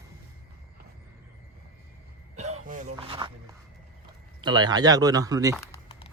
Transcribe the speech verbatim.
อะไรหายากด้วยเนาะรุ่นนี้